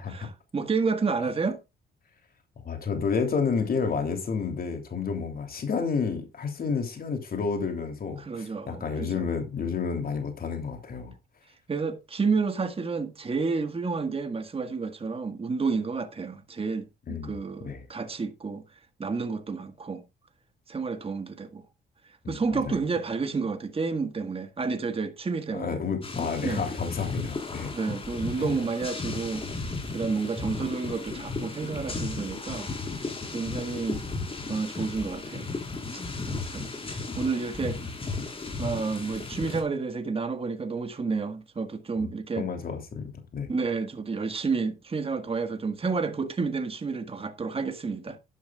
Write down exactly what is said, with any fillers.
뭐 게임 같은 거 안 하세요? 아, 저도 예전에는 게임을 많이 했었는데 점점 뭔가 시간이 할 수 있는 시간이 줄어들면서 그러죠. 약간 그렇죠. 요즘은 요즘은 많이 못하는 것 같아요. 그래서 취미로 사실은 제일 훌륭한 게 말씀하신 것처럼 운동인 것 같아요. 제일 음, 그 네. 가치 있고 남는 것도 많고 생활에 도움도 되고. 그 음, 성격도 맞아요. 굉장히 밝으신 것 같아요. 게임 때문에. 아니, 저, 저 취미 아, 때문에. 운- 아, 네, 가- 네. 감사합니다. 네. 네. 그 운동 많이 하시고, 그다음 뭔가 정서적인 것도 자꾸 생각을 하시고 그러니까 굉장히 어, 좋으신 것 같아요. 참. 오늘 이렇게 어, 뭐 취미 생활에 대해서 이렇게 나눠보니까 너무 좋네요. 저도 좀 이렇게 정말 좋았습니다. 네. 네, 저도 열심히 취미생활 더해서 좀 생활에 보탬이 되는 취미를 더 갖도록 하겠습니다.